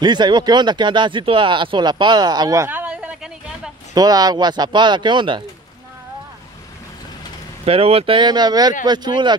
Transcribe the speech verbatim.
Lisa, ¿y vos qué onda? ¿Qué andas así toda asolapada? Agua. Nada, dice la Kenny que anda. Toda aguazapada, ¿qué onda? Nada. Pero volteame a ver, pues chula.